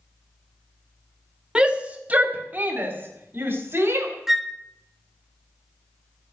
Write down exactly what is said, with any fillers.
Mister Penis, you seem